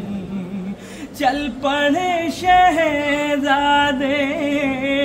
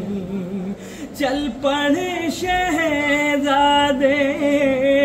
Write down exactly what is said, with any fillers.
चल पड़े शहजादे